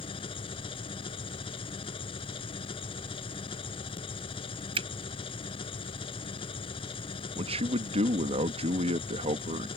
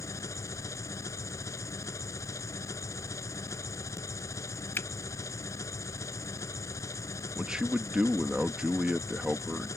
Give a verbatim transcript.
What she would do without Juliet to help her